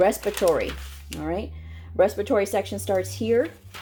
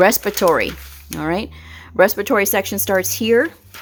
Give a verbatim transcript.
respiratory. All right. Respiratory section starts here